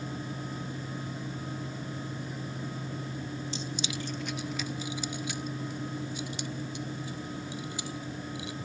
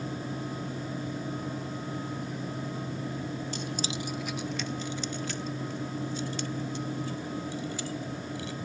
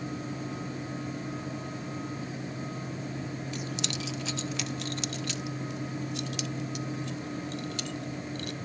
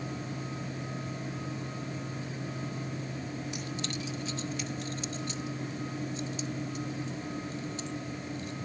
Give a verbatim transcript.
(no speech)